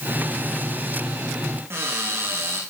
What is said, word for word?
(no speech)